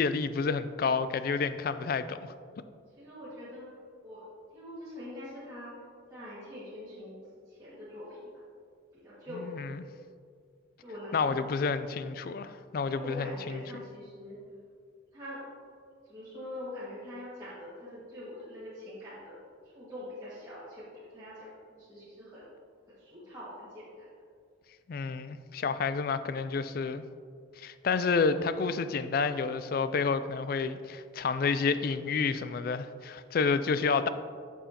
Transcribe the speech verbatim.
业力不是很高，感觉有点看不太懂。其实我觉得我《天空之城》应该是他在《千与千寻》之前的作品吧，比较旧的故嗯，事。就我能那我就不是很清楚了，那我就不是很就我感觉清楚。他其实他怎么说呢？我感觉他要讲的他的对我的那个情感的触动比较小，而且我觉得他要讲的故事其实很很俗套、很简单。嗯，小孩子嘛，可能就是，但是他故事简单，有的时候背后可能会藏着一些隐喻什么的，这个就需要大